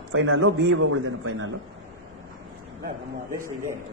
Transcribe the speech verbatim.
Final, B E ಒಗಳಿದ್ದೇನೆ final.